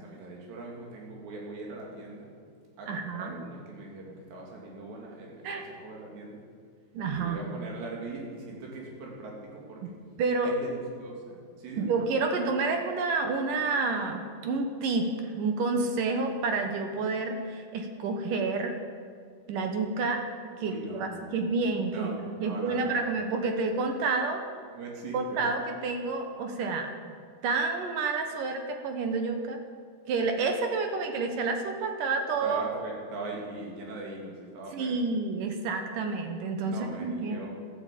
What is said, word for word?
Mira, de hecho, ahora mismo tengo, voy, a, voy a ir a la tienda a comprar una que me dijeron que estaba saliendo buena gente, entonces voy a la tienda. Ajá. Voy a poner la ardilla y siento que es súper práctico porque pero es deliciosa. ¿Sí? Yo quiero que tú me des una, una, un tip, un consejo para yo poder escoger la yuca que, que es bien, no, que es no, buena no. para comer, porque te he contado, sí, contado que tengo, o sea, tan mala suerte escogiendo yuca, que la, esa que me comí, que le eché a la sopa, estaba todo... Estaba, estaba ahí llena de hilos. Sí, exactamente, entonces... No,